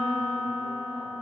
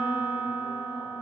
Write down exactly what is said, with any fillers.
(no speech)